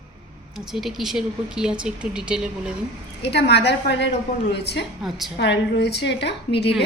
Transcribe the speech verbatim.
আচ্ছা, এটা কিসের উপর কি আছে একটু ডিটেলে বলে দিন। এটা মাদার পার্লের উপর রয়েছে। আচ্ছা, পার্ল রয়েছে এটা মিডিলে,